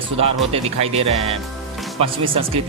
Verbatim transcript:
सुधार होते दिखाई दे रहे हैं। पश्चिमी संस्कृति